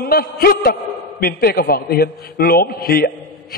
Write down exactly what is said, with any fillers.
nó rút tật mình tê cả vọng thì hiện lốm hiện